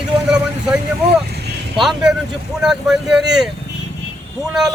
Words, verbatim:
ఐదు వందల మంది సైన్యము బాంబే నుంచి పూనాకు బయలుదేరి పూనాలో